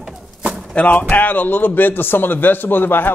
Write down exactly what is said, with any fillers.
And I'll add a little bit to some of the vegetables if I have